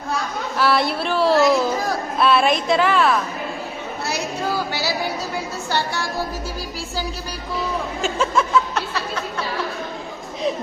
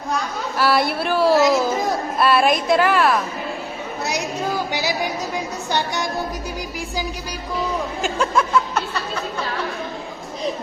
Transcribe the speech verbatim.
ಇವರು ರೈತರ ರೈತರು ಬೆಳೆ ಬೆಳೆದು ಬೆಳೆದು ಸಾಕಾಗೋಗಿದ್ದೀವಿ, ಬೀಸಣಿಗೆ ಬೇಕು.